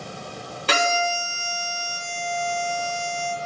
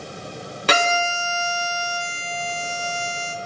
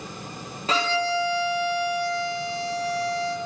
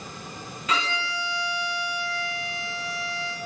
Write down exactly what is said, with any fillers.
(no speech)